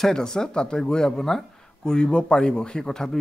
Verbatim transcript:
website আছে তাতে গৈ আপোনাৰ কৰিব পাৰিব সেই কথাটো